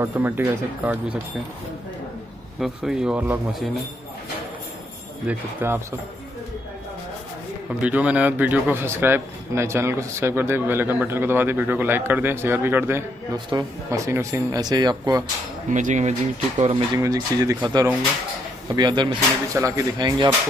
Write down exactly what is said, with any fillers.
Automatic ऐसे काट भी सकते हैं दोस्तों। ये ओवरलॉक मशीन है, देख सकते हैं आप सब। और वीडियो में नया वीडियो को सब्सक्राइब नए चैनल को सब्सक्राइब कर दें, बेल आइकन बटन को दबा दें, वीडियो को लाइक कर दें, शेयर भी कर दें दोस्तों। मशीन वशीन ऐसे ही आपको अमेजिंग अमेजिंग टिप और अमेजिंग अमेजिंग चीज़ें दिखाता रहूँगा। अभी अदर मशीनें भी चला के दिखाएंगे आपको।